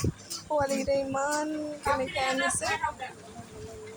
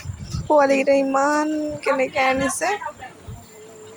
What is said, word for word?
পোৱালিকেইটা ইমান কেনেকৈ আনিছে।